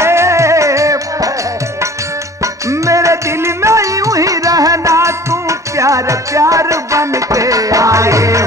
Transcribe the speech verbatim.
मेरे दिल में यूं ही रहना तू प्यार प्यार बन के आए।